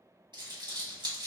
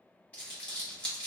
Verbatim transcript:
(no speech)